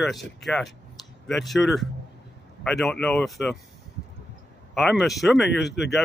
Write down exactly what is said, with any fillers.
I said, God, that shooter, I don't know if the, I'm assuming it was the guy